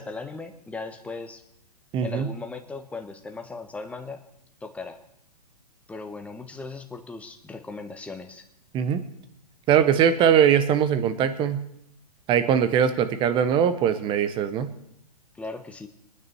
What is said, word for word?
el anime, ya después, en Ujú. algún momento, cuando esté más avanzado el manga, tocará. Pero bueno, muchas gracias por tus recomendaciones. Ujú. Claro que sí, Octavio, ya estamos en contacto. Ahí cuando quieras platicar de nuevo, pues me dices, ¿no? Claro que sí.